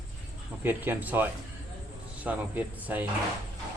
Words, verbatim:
มะเขือเทียมซอยซอยมะเขือใส่